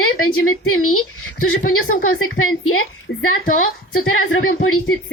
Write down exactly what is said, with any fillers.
My będziemy tymi, którzy poniosą konsekwencje za to, co teraz robią politycy.